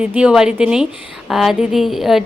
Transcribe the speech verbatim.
দিদিও বাড়িতে নেই, দিদি